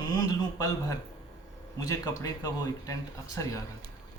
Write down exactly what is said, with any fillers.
मूंद लूँ पल भर, मुझे कपड़े का वो एक टेंट अक्सर याद आता है।